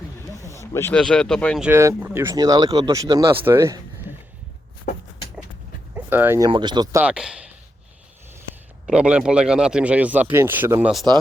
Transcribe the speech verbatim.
Myślę, że to będzie już niedaleko do siedemnastej. Ej, nie mogę się to tak. Problem polega na tym, że jest za pięć siedemnasta.